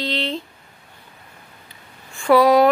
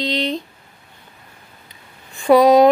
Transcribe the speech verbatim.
four